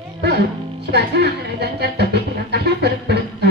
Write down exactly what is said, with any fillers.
तर शिवाजी महाराजांच्या तब्येतीला कसा फरक पडत